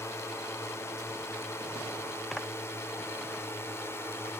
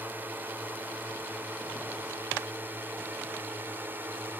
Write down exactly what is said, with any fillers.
(no speech)